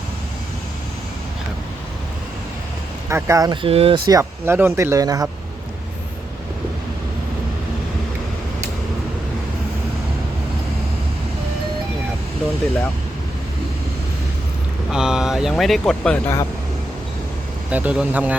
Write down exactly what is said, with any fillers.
ครับอาการคือเสียบแล้วโดนติดเลยนะครับนี่ครับโดนติดแล้วอ่ายังไม่ได้กดเปิดนะครับแต่ตัวโดนทำงาน